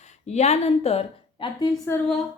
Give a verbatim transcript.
यानंतर यातील सर्व